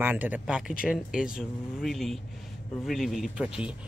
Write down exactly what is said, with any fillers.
And the packaging is really really really pretty.